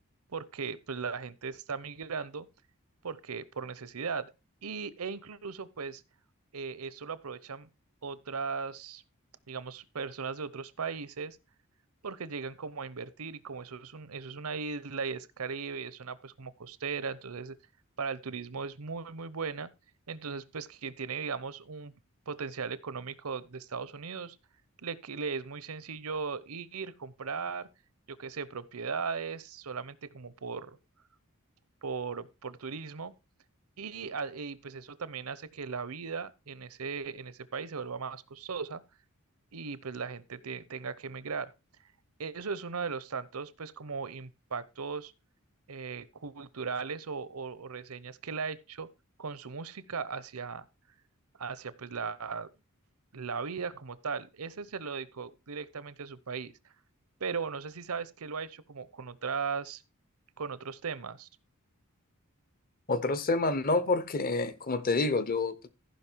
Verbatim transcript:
porque pues la gente está migrando porque por necesidad y, e incluso pues eh, esto lo aprovechan otras, digamos, personas de otros países porque llegan como a invertir y como eso es un, eso es una isla y es Caribe, es una pues como costera, entonces para el turismo es muy muy buena, entonces pues que tiene digamos un potencial económico de Estados Unidos, le, le es muy sencillo ir, comprar, yo qué sé, propiedades, solamente como por, por, por turismo, y, y pues eso también hace que la vida en ese, en ese país se vuelva más costosa y pues la gente te, tenga que emigrar. Eso es uno de los tantos pues como impactos eh, culturales o, o, o reseñas que él ha hecho con su música hacia, hacia pues la, la vida como tal. Ese se lo dedicó directamente a su país, pero no sé si sabes que lo ha hecho como con otras, con otros temas. Otros temas no, porque como te digo, yo